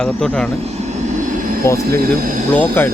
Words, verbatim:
അകത്തോട്ടാണ് hostel. ഇത് ബ്ലോക്കായിട്ട്